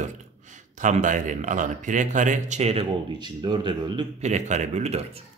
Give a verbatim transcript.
dört. Tam dairenin alanı pi r kare. Çeyrek olduğu için dörde böldük. Pi r kare bölü dört.